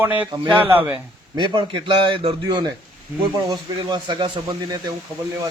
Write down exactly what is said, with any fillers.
ખ્યાલ આવે. મેં પણ કેટલાય દર્દીઓને કોઈ પણ હોસ્પિટલમાં સગા સંબંધીને તે હું ખબર લેવા